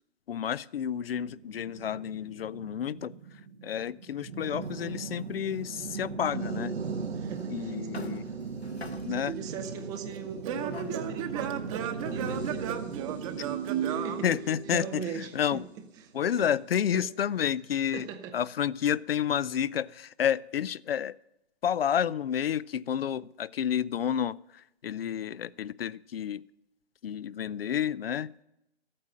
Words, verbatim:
Por mais que o James, James Harden ele joga muito, é que nos playoffs ele sempre se apaga, né? E, né? Se dissesse que fosse um não, pois é, tem isso também, que a franquia tem uma zica. É, eles é, falaram no meio que quando aquele dono ele, ele teve que, que vender, né?